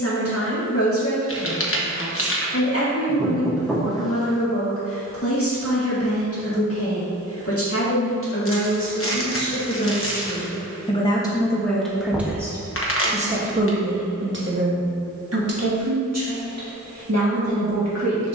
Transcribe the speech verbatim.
Summertime, rose-red curls she touched, and every morning before her mother awoke, placed by her bed a bouquet, which carried in it a rose for each of the rosy three. And without another word of protest, she stepped boldly into the room. And every tread, now and then a board creaked,